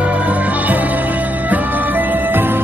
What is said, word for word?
(no speech)